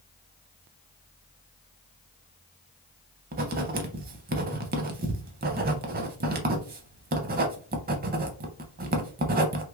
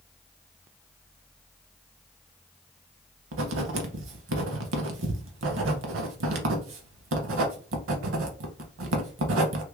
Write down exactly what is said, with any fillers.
(no speech)